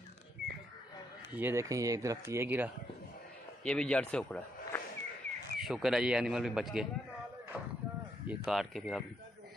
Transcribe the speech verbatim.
ये देखें, ये एक दरख्त ये गिरा, ये भी जड़ से उखड़ा। शुक्र है ये एनिमल भी बच गए, ये काट के फिर आप